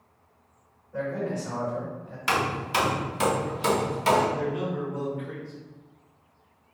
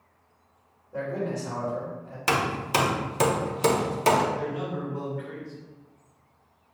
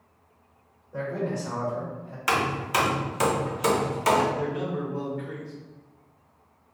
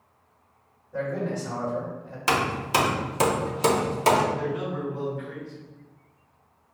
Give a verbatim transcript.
Their goodness, however, their number will increase.